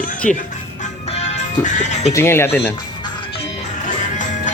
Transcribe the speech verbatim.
Chief, kucingnya liatin ya.